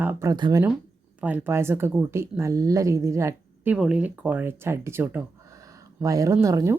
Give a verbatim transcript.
പ്രഥമനും പാൽപ്പായസമൊക്കെ കൂട്ടി നല്ല രീതിയിൽ അടിപൊളിയിൽ കുഴച്ചടിച്ചു കേട്ടോ. വയറും നിറഞ്ഞു,